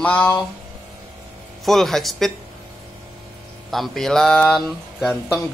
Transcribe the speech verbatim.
Mau full high speed, tampilan ganteng